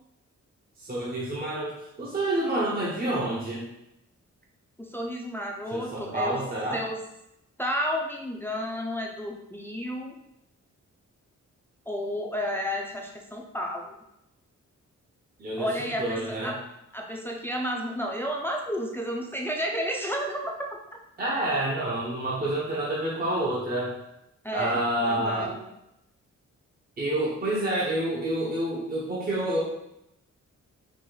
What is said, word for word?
Sorriso maroto. O sorriso maroto é de onde? O sorriso maroto, é o, será? Se eu salvo engano, é do Rio, ou é, acho que é São Paulo. Olha aí, a pessoa, né? a, a pessoa que ama as músicas. Não, eu amo as músicas, eu não sei de onde é que eles são. É, não, uma coisa não tem nada a ver com a outra. É, ah, eu, pois é, eu, eu, eu, eu porque eu,